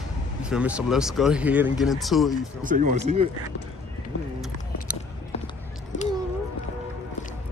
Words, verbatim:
You feel me? So let's go ahead and get into it. You feel me? So you want to see it?